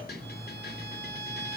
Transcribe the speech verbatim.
(no speech)